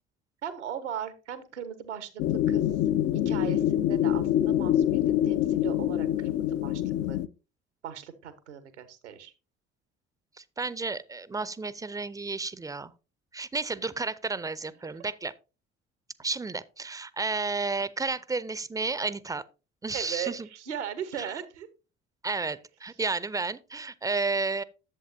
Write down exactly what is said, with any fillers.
Hem o var hem kırmızı başlıklı kız hikâyesinde de aslında masumiyetin temsili olarak kırmızı başlıklı başlık taktığını gösterir. Bence e, Masumiyetin rengi yeşil ya. Neyse dur karakter analizi yapıyorum. Bekle. Şimdi e, karakterin ismi Anita. Evet, yani sen. Evet. Yani ben. E,